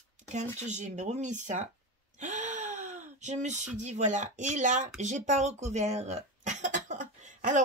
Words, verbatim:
quand j'ai remis ça, je me suis dit, voilà. Et là, j'ai pas recouvert. Alors,